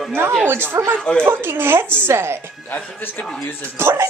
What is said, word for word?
No, it's for my okay, fucking okay. headset. I think this could be used as.